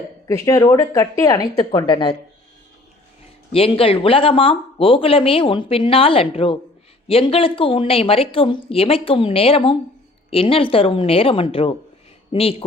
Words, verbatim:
கிருஷ்ணரோடு கட்டி அணைத்து கொண்டனர். எங்கள் உலகமாம் கோகுலமே உன் பின்னால் அன்றோ, எங்களுக்கு உன்னை மறைக்கும் இமைக்கும் நேரமும் இன்னல் தரும் நேரமன்றோ, நீ